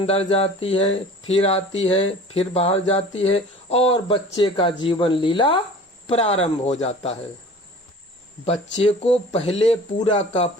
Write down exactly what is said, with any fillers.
अंदर जाती है, फिर आती है, फिर बाहर जाती है और बच्चे का जीवन लीला प्रारंभ हो जाता है। बच्चे को पहले पूरा का